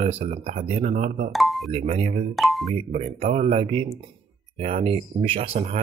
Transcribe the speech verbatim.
وسلم. تحدينا النهارده لمانيا فيليج ببرين. طبعا اللاعبين يعني مش احسن حاجه